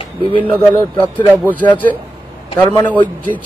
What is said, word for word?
বিভিন্ন দলের প্রার্থীরা বসে আছে, তার মানে ওই যে